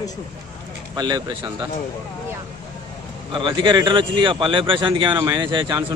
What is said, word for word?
పల్లవి Prashanth. Rathika return వచ్చింది, పల్లవి ప్రశాంత్కి ఏమైనా minus అయ్యే ఛాన్స్